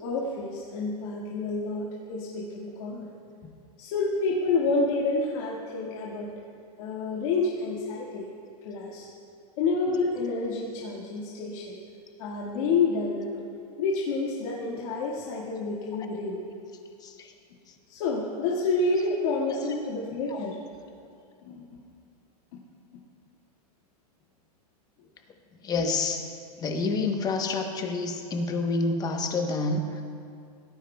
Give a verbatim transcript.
Office unpacking a lot is become common. Soon people won't even have think about uh, range anxiety. Plus, renewable energy charging stations are being developed, which makes the entire cycle become green. So that's really promising for the future. Yes, the E V infrastructure is improving faster than